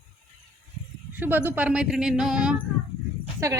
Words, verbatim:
शुभ दुपार मैत्रिणींनो. सगळ्या